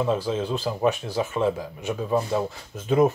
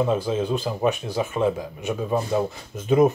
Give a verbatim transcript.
za Jezusem właśnie za chlebem, żeby wam dał zdrów,